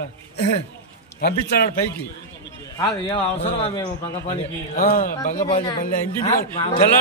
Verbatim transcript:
పంపించాడు పైకి అవసరం మేము బంగపానికి బంగపాలి మళ్ళీ ఇంటికి